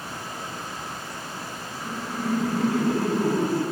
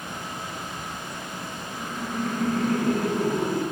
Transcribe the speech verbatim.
(no speech)